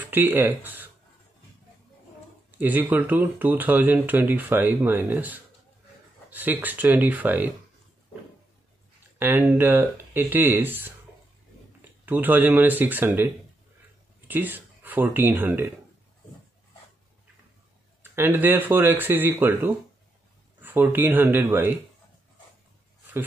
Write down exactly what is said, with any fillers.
fifty x is equal to two thousand twenty-five minus six hundred twenty-five, and uh, it is two thousand minus six hundred, which is fourteen hundred, and therefore x is equal to fourteen hundred by